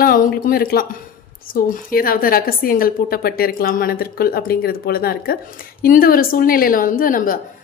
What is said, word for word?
அவங்களுக்குமே இருக்கலாம். ஸோ ஏதாவது ரகசியங்கள் பூட்டப்பட்டு இருக்கலாம் மனதிற்குள் அப்படிங்கிறது போல தான் இருக்குது. இந்த ஒரு சூழ்நிலையில் வந்து நம்ம